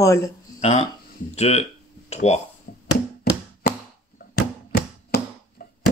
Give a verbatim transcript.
un, deux, trois.